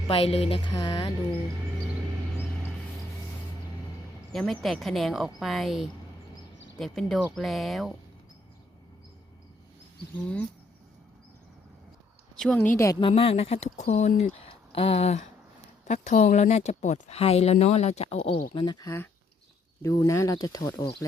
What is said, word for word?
ไปเลยนะคะดูยังไม่แตกแขนงออกไปแตกเป็นดอกแล้วช่วงนี้แดดมามากนะคะทุกคนเอ่อฟักทองเราน่าจะปลอดภัยแล้วเนาะเราจะเอาออกแล้วนะคะดูนะเราจะถอดออกแล้ว